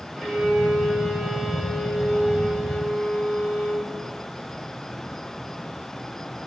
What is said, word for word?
(no speech)